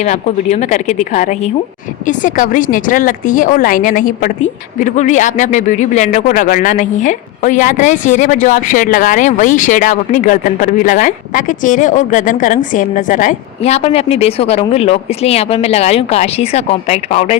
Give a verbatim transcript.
मैं आपको वीडियो में करके दिखा रही हूँ। इससे कवरेज नेचुरल लगती है और लाइनें नहीं पड़ती। बिल्कुल भी आपने अपने ब्यूटी ब्लेंडर को रगड़ना नहीं है। और याद रहे, चेहरे पर जो आप शेड लगा रहे हैं वही शेड आप अपनी गर्दन पर भी लगाएं, ताकि चेहरे और गर्दन का रंग सेम नजर आए। यहाँ पर मैं अपनी बेस को करूंगी लॉक, इसलिए यहाँ पर मैं लगा रही हूँ काशीज़ का कॉम्पैक्ट पाउडर।